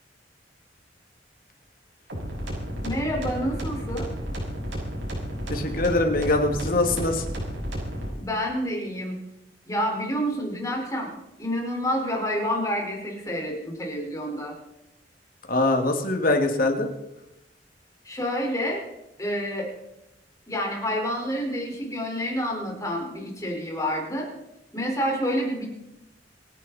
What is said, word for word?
Merhaba, nasılsın? Teşekkür ederim Beyga Hanım. Siz nasılsınız? Ben de iyiyim. Ya biliyor musun dün akşam inanılmaz bir hayvan belgeseli seyrettim televizyonda. Aa, nasıl bir belgeseldi? Şöyle, e, yani hayvanların değişik yönlerini anlatan bir içeriği vardı. Mesela şöyle bir